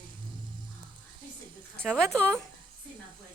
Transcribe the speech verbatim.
Ça va toi?